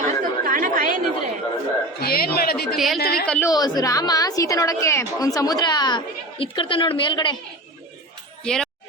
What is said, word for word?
ಏನ್ ಮಾಡೋದು ತೇಲ್ತದಿ ಕಲ್ಲು ರಾಮ ಸೀತೆ ನೋಡಕ್ಕೆ ಒಂದ್ ಸಮುದ್ರ ಇತ್ಕರ್ತ ನೋಡ್ ಮೇಲ್ಗಡೆ